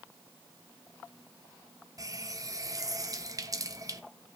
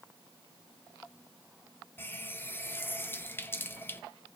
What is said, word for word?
(no speech)